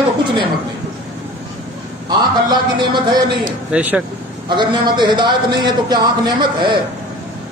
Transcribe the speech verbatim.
तो कुछ नेमत नहीं। आंख अल्लाह की नेमत है या नहीं है? बेशक। अगर नेमत हिदायत नहीं है तो क्या आंख नेमत है?